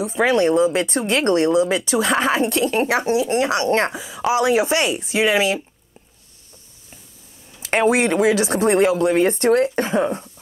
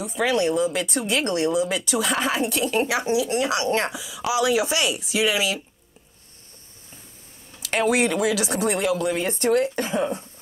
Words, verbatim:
too friendly, a little bit too giggly, a little bit too all in your face. You know what I mean? And we, we're just completely oblivious to it.